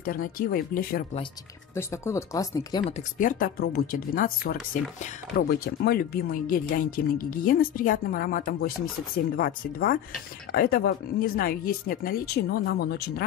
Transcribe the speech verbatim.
альтернативой блефаропластике. То есть такой вот классный крем от Эксперта. Пробуйте. двенадцать сорок семь. Пробуйте. Мой любимый гель для интимной гигиены с приятным ароматом восемьдесят семь двадцать два. Этого не знаю, есть нет наличия, но нам он очень нравится.